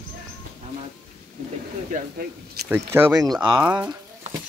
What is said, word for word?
Thì chơi bên lỏ